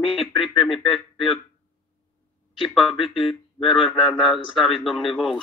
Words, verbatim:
mi pripremi period ekipa biti, verujem, na, na zavidnom nivou.